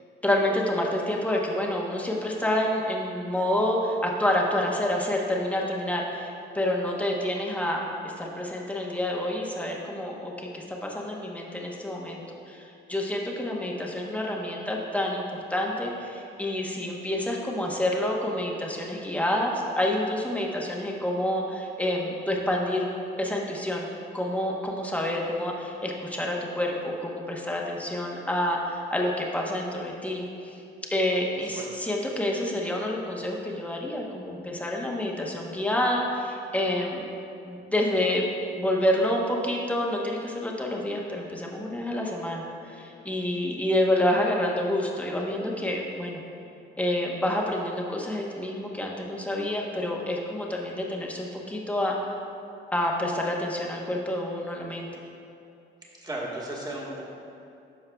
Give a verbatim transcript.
Realmente tomarte el tiempo de que, bueno, uno siempre está en, en modo actuar, actuar, hacer, hacer, terminar, terminar, pero no te detienes a estar presente en el día de hoy y saber como, ok, ¿qué está pasando en mi mente en este momento? Yo siento que la meditación es una herramienta tan importante y si empiezas como a hacerlo con meditaciones guiadas, hay incluso meditaciones de cómo em, tú expandir esa intuición, cómo, cómo saber, cómo escuchar a tu cuerpo, cómo prestar atención a a lo que pasa dentro de ti. Eh, y siento que ese sería uno de los consejos que yo daría, como empezar en la meditación guiada, em, desde volverlo un poquito, no tiene que hacerlo todos los días, pero empecemos una vez a la semana. Y, y luego le vas agarrando gusto y vas viendo que, bueno, eh, vas aprendiendo cosas de ti mismo que antes no sabías, pero es como también detenerse un poquito a, a prestarle atención al cuerpo de uno, a la mente. Claro, entonces hacer un